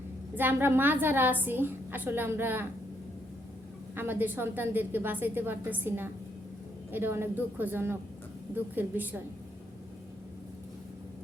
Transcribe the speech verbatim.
যে আমরা মা যারা আছি আসলে আমরা আমাদের সন্তানদেরকে বাঁচাইতে পারতেছি না, এটা অনেক দুঃখজনক, দুঃখের বিষয়।